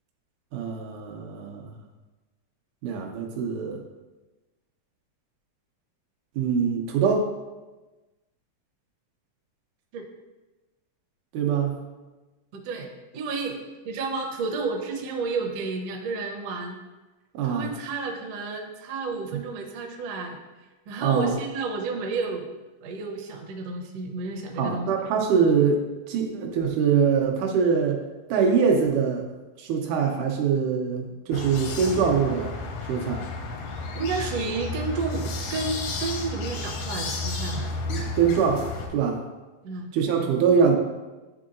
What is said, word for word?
呃，两个字，嗯，土豆，是对吗？不对？因为你知道吗？土豆，我之前我有给两个人玩，他们啊猜了，可能猜了五分钟没猜出来，然后我现啊，在我就没有没有想这个东西，没有想这个好，东西。那它是茎，就是它是带叶子的蔬菜，还是就是根状物的蔬菜？应该属于根种根根里面长出来的蔬菜吧？根状是吧？嗯，就像土豆一样